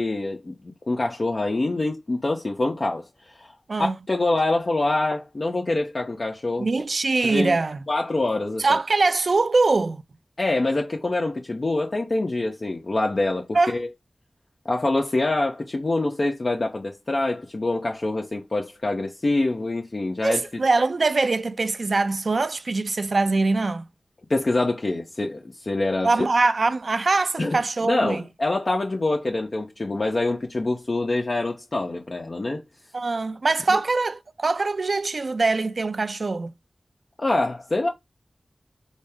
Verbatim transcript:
com o cachorro ainda, então assim, foi um caos. Aí Hum. chegou lá, ela falou, ah, não vou querer ficar com o cachorro. Fiquei Mentira. quatro horas, Só assim. porque ele é surdo? É, mas é porque como era um pitbull, eu até entendi, assim, o lado dela, porque ela falou assim, ah, pitbull não sei se vai dar pra adestrar, e pitbull é um cachorro, assim, que pode ficar agressivo, enfim, já é Mas difícil. ela não deveria ter pesquisado isso antes de pedir pra vocês trazerem, não. Pesquisar do quê? Se, se ele era... A, se- a, a- a raça do cachorro, Não, ué. ela tava de boa querendo ter um pitbull, mas aí um pitbull surdo aí já era outra história pra ela, né? Ah, mas qual que era, qual que era o objetivo dela em ter um cachorro? Ah, sei lá.